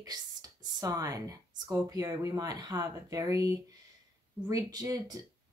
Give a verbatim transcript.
fixed sign, Scorpio, we might have a very rigid